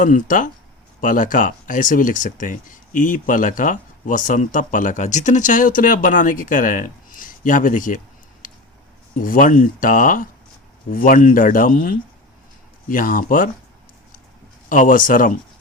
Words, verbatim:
वसंत पलका ऐसे भी लिख सकते हैं, ई पलका वसंत पलका, जितने चाहे उतने आप बनाने के कह रहे हैं। यहाँ पे देखिए वंटा वंडडम, यहाँ पर अवसरम,